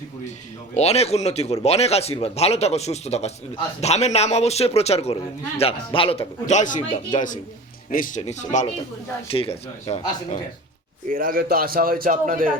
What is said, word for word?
অনেক উন্নতি করবে, অনেক আশীর্বাদ। ভালো থাকো, সুস্থ থাকো, ধামের নাম অবশ্যই প্রচার করবে। যা ভালো থাকো, জয় শিবধাম, জয় শিব। নিশ্চয় নিশ্চয় ভালো থাকো, ঠিক আছে। হ্যাঁ, এর আগে তো আসা হয়েছে আপনাদের